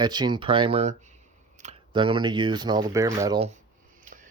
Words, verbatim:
etching primer that I'm going to use in all the bare metal.